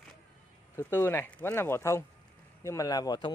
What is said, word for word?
Thứ tư này vẫn là vỏ thông, nhưng mà là vỏ thông